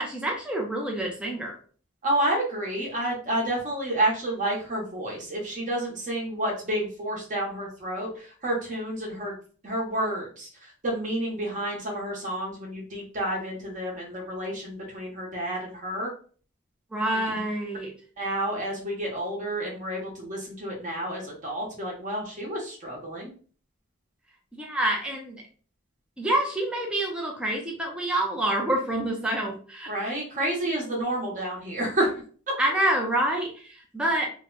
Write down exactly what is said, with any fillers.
She's actually a really good singer. Oh, I agree. I I definitely actually like her voice. If she doesn't sing what's being forced down her throat, her tunes and her her words, the meaning behind some of her songs when you deep dive into them and the relation between her dad and her. Right. Now, as we get older and we're able to listen to it now as adults, be like, well, she was struggling. Yeah, and yeah, she may be a little crazy, but we all are. We're from the South. Right? Crazy is the normal down here. I know, right? But